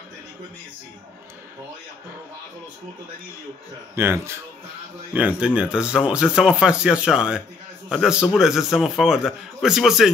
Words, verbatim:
Di quei mesi. Poi ha provato lo sconto da Niliuk. Niente. Niente, niente. Se stiamo, se stiamo a farsi acciare. Adesso pure se stiamo a fare. Guarda, questi può